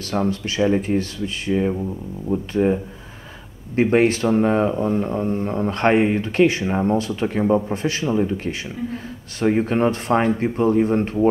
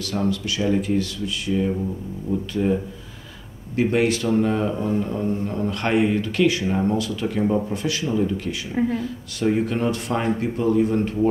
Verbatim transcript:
some specialities which uh, would uh, be based on, uh, on on on higher education. I'm also talking about professional education. Mm-hmm. So you cannot find people even to work